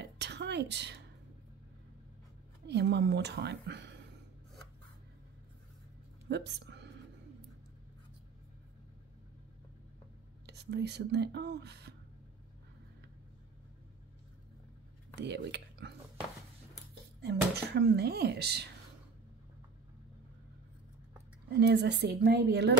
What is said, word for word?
it tight, and one more time. Whoops. Just loosen that off. There we go. And we'll trim that. And as I said, maybe a little